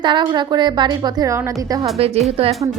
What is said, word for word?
তাড়াহুড়া করে বাড়ির পথে রওনা দিতে হবে, যেহেতু এখন